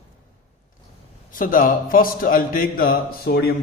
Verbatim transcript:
So the first I'll take the sodium